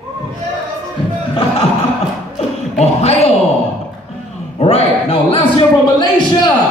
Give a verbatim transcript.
Ohio. All right, now let's hear from Malaysia.